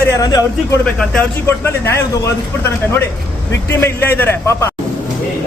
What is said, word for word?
ಯಾರಂದ್ರೆ ಅರ್ಜಿ ಕೊಡ್ಬೇಕಂತೆ, ಅರ್ಜಿ ಕೊಟ್ಮೇಲೆ ನ್ಯಾಯ ಒದಗಿಸ್ಬಿಡ್ತಾರಂತೆ. ನೋಡಿ ವಿಕ್ಟಿಮೇ ಇಲ್ಲೇ ಇದ್ದಾರೆ ಪಾಪ.